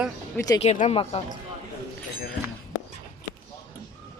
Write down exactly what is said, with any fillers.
Bir tekerden bakalım. Tekerden.